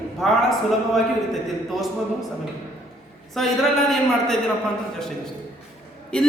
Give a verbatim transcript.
ಬಹಳ ಸುಲಭವಾಗಿ ಉರಿತೈತಿ. ಇಲ್ಲಿ ತೋರಿಸ್ಬೋದು ಸಮಯ. ಸೊ ಇದರಲ್ಲಿ ನಾನು ಏನು ಮಾಡ್ತಾ ಇದ್ದೀನಪ್ಪ ಅಂತ ಜಸ್ಟ್ ಇದಿಷ್ಟು